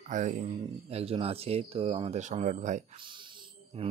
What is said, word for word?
একজন আছে তো আমাদের সম্রাট ভাই।